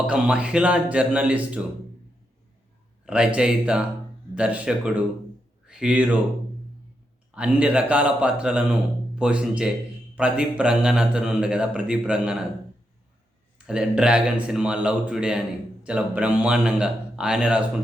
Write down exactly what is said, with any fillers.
ఒక మహిళా జర్నలిస్టు, రచయిత, దర్శకుడు, హీరో అన్ని రకాల పాత్రలను పోషించే ప్రదీప్ రంగనాథ్ ఉంది కదా, ప్రదీప్ రంగనాథ్ అదే డ్రాగన్ సినిమా, లవ్ టుడే అని చాలా బ్రహ్మాండంగా ఆయనే రాసుకుంటారు.